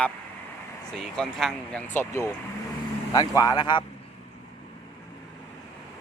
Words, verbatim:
ครับสีค่อนข้างยังสดอยู่ด้านขวานะครับ